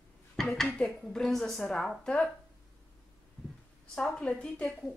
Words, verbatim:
Clătite cu brânză sărată sau clătite cu